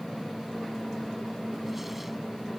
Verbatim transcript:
(no speech)